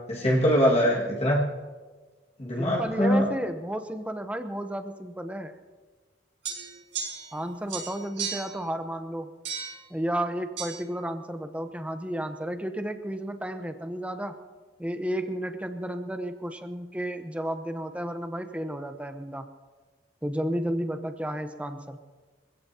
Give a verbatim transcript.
ये सिंपल वाला है इतना दिमाग सिंपल ही है थोड़ा। वैसे, बहुत सिंपल है भाई, बहुत ज्यादा सिंपल है। आंसर बताओ जल्दी से, या तो हार मान लो, या एक पर्टिकुलर आंसर बताओ कि हाँ जी ये आंसर है, क्योंकि देख क्विज में टाइम रहता नहीं ज्यादा। ए, एक मिनट के अंदर अंदर एक क्वेश्चन के जवाब देना होता है, वरना भाई फेल हो जाता है बंदा। तो जल्दी जल्दी बता क्या है इसका आंसर।